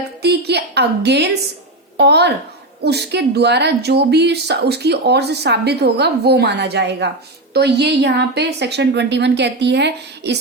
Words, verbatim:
व्यक्ति के अगेंस्ट और उसके द्वारा जो भी उसकी ओर से साबित होगा वो माना जाएगा। तो ये यहाँ पे सेक्शन इक्कीस कहती है। इस